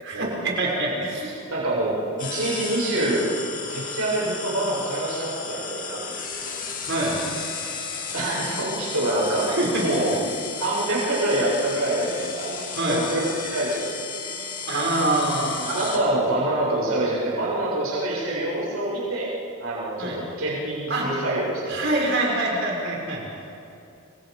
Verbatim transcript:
なんかもう、いちにちにじゅう、徹夜でずっとバナナ会話しなくてた人がいたんですよ。はい。その人がなんか、もう、さんねんくらいやったくらいで、はい。ああ。あとはもうバナナとおしゃべりしてて、バナナとおしゃべりしてる様子を見て、あの、ちょっと県民に作業して。はいはいはいはいはい。